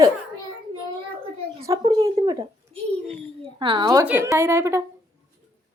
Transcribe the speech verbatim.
Support చేయొద్దు బేట. Okay రాయి రాయి బేట.